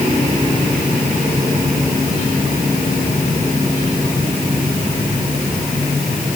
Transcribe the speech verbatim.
(no speech)